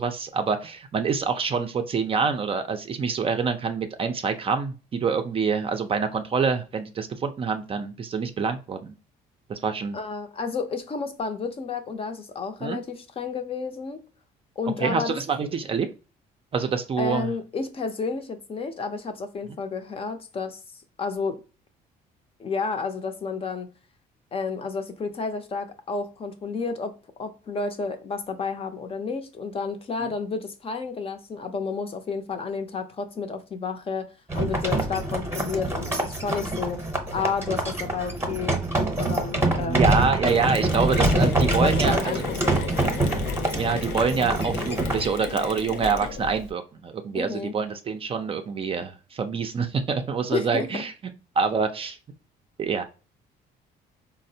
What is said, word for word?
was, aber man ist auch schon vor zehn Jahren oder als ich mich so erinnern kann, mit ein, zwei Gramm, die du irgendwie, also bei einer Kontrolle, wenn die das gefunden haben, dann bist du nicht belangt worden. Das war Äh, schon, also ich komme aus Baden-Württemberg und da ist es auch hm? relativ streng gewesen. Und Okay, da hast du das mal hat's, richtig erlebt? Also, dass du, ähm, ich persönlich jetzt nicht, aber ich habe es auf jeden Fall gehört, dass, also ja, also dass man dann, ähm, also dass die Polizei sehr stark auch kontrolliert, ob, ob Leute was dabei haben oder nicht. Und dann, klar, dann wird es fallen gelassen, aber man muss auf jeden Fall an dem Tag trotzdem mit auf die Wache und wird sehr stark kontrolliert. Und es ist schon nicht so, ah, du hast was dabei, okay, und dann ähm, ja, ja, ja, ich glaube, dass, also die wollen ja, schnell also eingezogen. ja, die wollen ja auf Jugendliche oder, gra- oder junge Erwachsene einwirken. Irgendwie. Also die Mhm. wollen das denen schon irgendwie äh, vermiesen, muss man sagen. Aber ja,